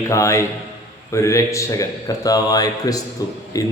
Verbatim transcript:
ായി ഒരു രക്ഷകൻ കർത്താവായ ക്രിസ്തു